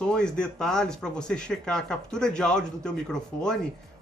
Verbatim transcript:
informações, detalhes para você checar a captura de áudio do teu microfone,